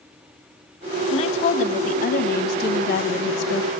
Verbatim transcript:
Can I tell them what the other names do and value in its book?